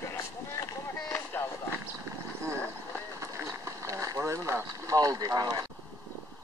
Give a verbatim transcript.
この辺な。青毛考え。